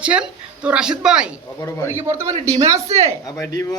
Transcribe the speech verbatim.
তো রাশিদ ভাই কি বর্তমানে ডিমে আছে?